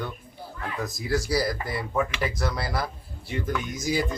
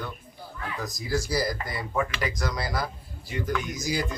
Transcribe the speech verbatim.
అంత సీరియస్గా ఎంత ఇంపార్టెంట్ ఎగ్జామ్ అయినా జీవితంలో ఈజీగా